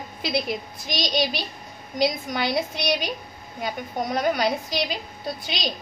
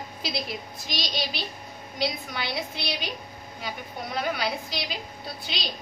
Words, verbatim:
फिर देखिए three A B means minus three A B, यहाँ पे फॉर्मूला में माइनस थ्री ए बी, तो थ्री